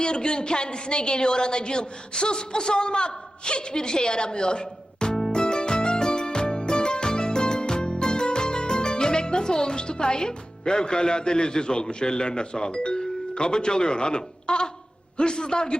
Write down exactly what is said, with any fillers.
Bir gün kendisine geliyor anacığım. Sus pus olmak hiçbir şey yaramıyor. Yemek nasıl olmuştu Tayyip? Fevkalade leziz olmuş, ellerine sağlık. Kapı çalıyor hanım. Aa, hırsızlar gibi